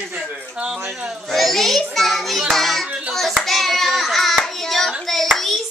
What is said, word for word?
Feliz Navidad, os espero a